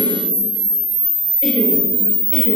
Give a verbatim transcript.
(no speech)